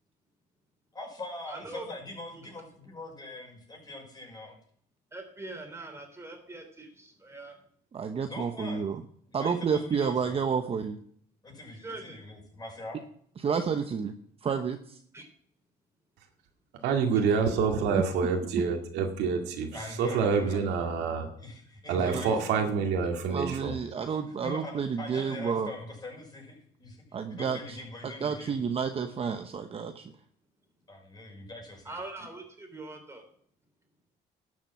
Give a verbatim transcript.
How far? Hello. Like, give us, give us, give us the F P L team now. F P L, nah, nah, true F P L tips. Oh, yeah. I get one for you. I don't play F P L, but I get one for you. What team is it? Marcel? Should I send it to you? Private. And you go there soft life for F P L, F P L tips. Soft life between uh, like four, five million. I finish from. I don't, I don't play the game, but I got, I got you, United fans. I got you. I don't know which team you want to.